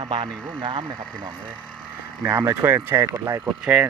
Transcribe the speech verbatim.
บานนี่ก็งามเลยครับพี่น้องเลยงามเลยช่วยแชร์กดไลค์กดแชร์